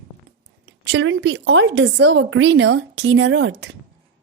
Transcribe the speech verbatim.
Children, we all deserve a greener, cleaner earth.